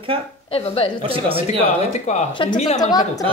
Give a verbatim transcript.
E vabbè, tutte qua, metti qua, metti qua. Il Milan manca tutto.